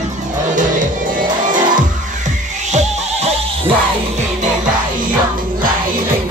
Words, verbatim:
(no speech)